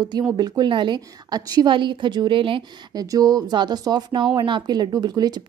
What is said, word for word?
होती हैं वो बिल्कुल ना लें, अच्छी वाली खजूरें लें जो ज़्यादा सॉफ्ट ना हो, वरना आपके लड्डू बिल्कुल ही